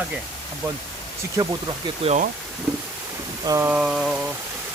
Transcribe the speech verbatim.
한번 지켜보도록 하겠고요. 어...